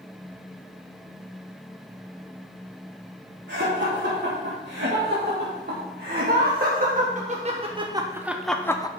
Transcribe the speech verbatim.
(no speech)